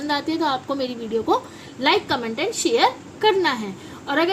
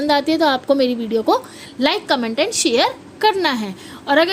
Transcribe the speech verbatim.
पसंद आती है तो आपको मेरी वीडियो को लाइक कमेंट एंड शेयर करना है। और अगर